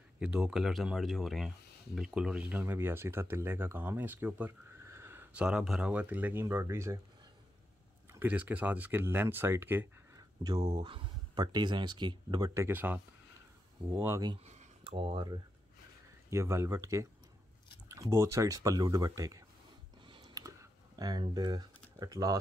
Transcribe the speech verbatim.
ये दो कलर से मर्ज हो रहे हैं। बिल्कुल ओरिजिनल में भी ऐसी था। तिल्ले का काम है इसके ऊपर, सारा भरा हुआ है तिल्ले की एम्ब्रॉयडरी से। फिर इसके साथ इसके लेंथ साइड के जो पट्टीज़ हैं इसकी दुपट्टे के साथ वो आ गई, और ये वेलवेट के बोथ साइड्स पल्लू दुपट्टे के। And at last